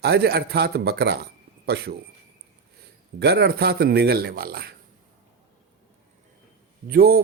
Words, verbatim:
अज अर्थात बकरा पशु, गर अर्थात निगलने वाला। जो